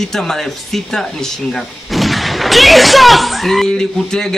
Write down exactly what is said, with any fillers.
Sita mara elfu sita ni shilingi ngapi? Jesus! Nilikutega